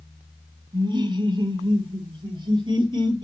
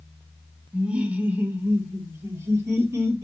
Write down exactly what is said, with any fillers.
(no speech)